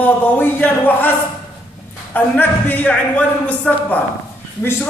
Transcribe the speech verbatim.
ضوئيا وحسب. النكبة هي عنوان المستقبل. مش